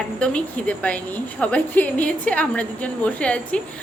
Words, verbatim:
একদমই খিদে পাইনি, সবাই খেয়ে নিয়েছে, আমরা দুজন বসে আছি।